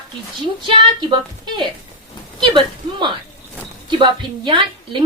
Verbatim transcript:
ki jincha ki ba phe ki ba mai ki ba phin yai